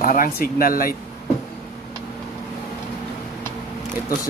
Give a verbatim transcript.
Parang signal light. Ito